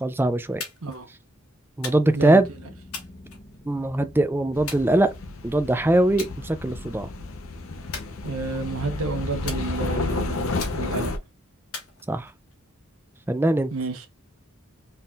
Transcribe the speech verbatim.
سؤال صعب شوية. اه مضاد لا ما اكتئاب، تقلقش. مهدئ ومضاد للقلق، مضاد حيوي، مسكن للصداع. آه، مهدئ ومضاد لل للقلق. صح. فنان انت. ماشي.